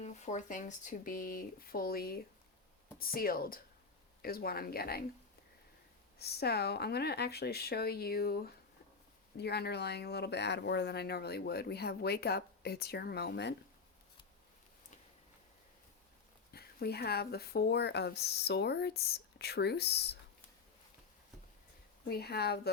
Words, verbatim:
for things to be fully sealed is what I'm getting. So I'm going to actually show you your underlying a little bit out of order than I normally would. We have Wake Up, It's Your Moment. We have the Four of Swords, Truce. We have the